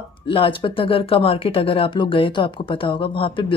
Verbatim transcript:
लाजपत नगर का मार्केट अगर आप लोग गए तो आपको पता होगा, वहाँ पे